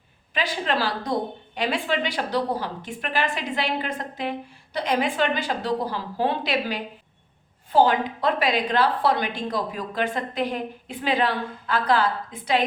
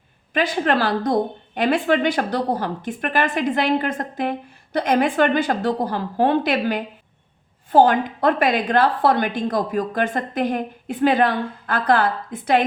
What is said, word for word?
प्रश्न क्रमांक दो, एम एस वर्ड में शब्दों को हम किस प्रकार से डिज़ाइन कर सकते हैं? तो एम एस वर्ड में शब्दों को हम होम टैब में फॉन्ट और पैराग्राफ फॉर्मेटिंग का उपयोग कर सकते हैं। इसमें रंग, आकार, स्टाइल